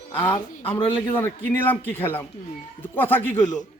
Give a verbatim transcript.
আর আমরা হলে কি জানো কি নিলাম কি খেলাম, কথা কি কইলো